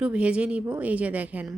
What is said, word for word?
একটু ভেজে নিব। এই যে দেখেন